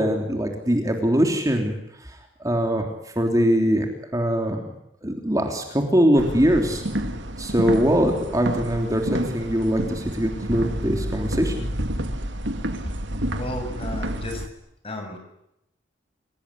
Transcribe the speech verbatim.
and like the evolution uh, for the uh, last couple of years. So, well, I don't know if there's anything you would like to say to conclude this conversation. Well, uh, just um,